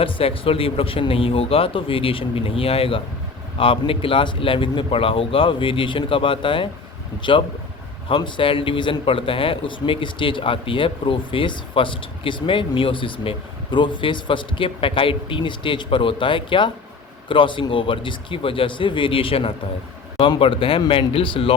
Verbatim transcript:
अगर sexual reproduction नहीं होगा तो वेरिएशन भी नहीं आएगा। आपने क्लास इलेवेंथ में पढ़ा होगा वेरिएशन कब आता है, जब हम सेल डिवीज़न पढ़ते हैं उसमें एक स्टेज आती है प्रोफेज फर्स्ट, किसमें, मियोसिस में। प्रोफेज फर्स्ट के पैकाइटीन स्टेज पर होता है क्या, क्रॉसिंग ओवर, जिसकी वजह से वेरिएशन आता है। तो हम पढ़ते हैं मेंडल्स लॉ